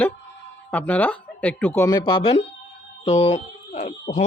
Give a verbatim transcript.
আপনারা একটু কমে পাবেন। তো